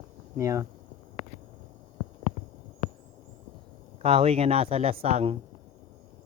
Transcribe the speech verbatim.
niyo. Kahoy nga nasa lasang.